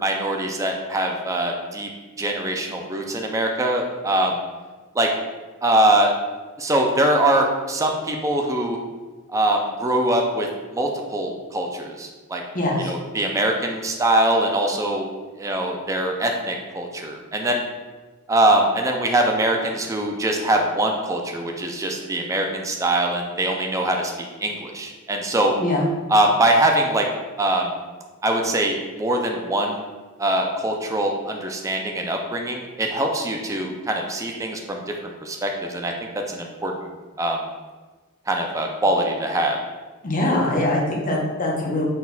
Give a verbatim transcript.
minorities that have uh, deep generational roots in America. Um, like, uh, so there are some people who um, grew up with multiple cultures, like yes. you know the American style and also you know their ethnic culture, and then um, and then we have Americans who just have one culture, which is just the American style, and they only know how to speak English. And so yeah. um, by having like um, I would say more than one uh, cultural understanding and upbringing, it helps you to kind of see things from different perspectives, and I think that's an important um, kind of uh, quality to have. Yeah, yeah, I think that that's a real